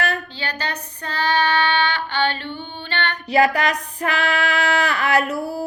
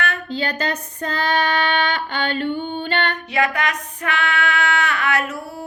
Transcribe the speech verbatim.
Yatasa'aluna. Yatasa'aluna.